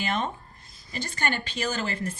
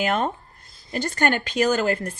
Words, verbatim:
nail and just kind of peel it away from the skin.